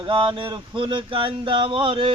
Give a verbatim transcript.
বাগানের ফুল কান্দা মরে